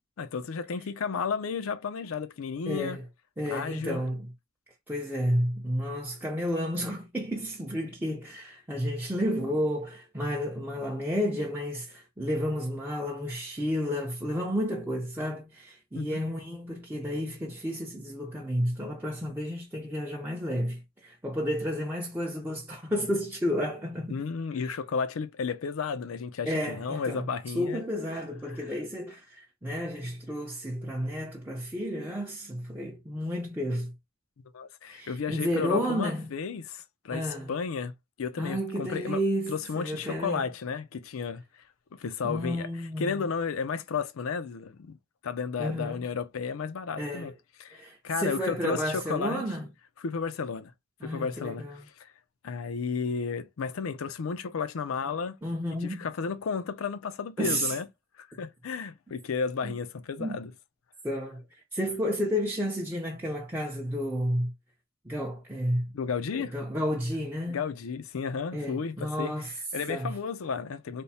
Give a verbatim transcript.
Ah, então você já tem que ir com a mala meio já planejada, pequenininha, É, é, ágil. então, pois é, nós camelamos com isso, porque a gente levou mala, mala média, mas levamos mala, mochila, levamos muita coisa, sabe? E é Uhum. ruim, porque daí fica difícil esse deslocamento. Então, na próxima vez, a gente tem que viajar mais leve, para poder trazer mais coisas gostosas de lá. Hum, e o chocolate, ele, ele é pesado, né? A gente acha que É, não, mas a então, super barrinha. pesado, porque daí você, né, a gente trouxe para neto, para filho, nossa, foi muito peso. Nossa, eu Em viajei para Europa uma Verona, vez, para ah, Espanha, e eu também ai, que comprei, uma- trouxe um delícia, monte de eu quero ir. chocolate, né? Que tinha, o pessoal vinha, querendo ou Hum, não, é mais próximo, né? Tá dentro da, da União aham, Europeia, é mais barato também. é. Você Cara, o que foi eu para trouxe de chocolate, Barcelona? fui para Barcelona, fui para Ai, que Barcelona. legal. Aí, mas também trouxe um monte de chocolate na mala e tive que Uhum. ficar fazendo conta para não passar do peso, né? Porque as barrinhas são pesadas. Só. Você foi, você teve chance de ir naquela casa do Gal, é, Do é Gaudí? Ga- Gaudí, né? Gaudí, sim, aham, É, fui, passei. Ele é bem nossa. famoso lá, né? Tem